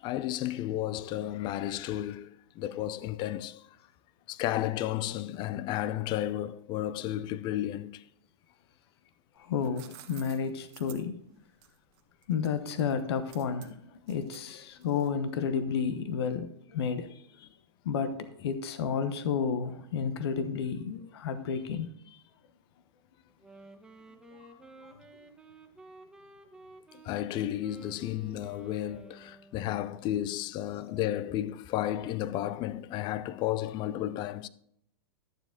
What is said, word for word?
I recently watched a marriage story that was intense. Scarlett Johansson and Adam Driver were absolutely brilliant. Oh, marriage story. That's a tough one. It's so incredibly well made, but it's also incredibly heartbreaking. It really is the scene uh, where they have this uh, their big fight in the apartment. I had to pause it multiple times.